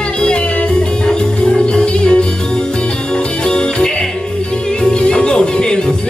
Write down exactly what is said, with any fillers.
I'm going to Kansas City.